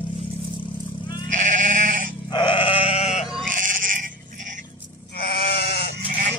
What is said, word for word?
(no speech)